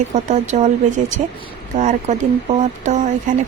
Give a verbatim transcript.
কত জল বেজেছে। তো আর কদিন পর তো এখানে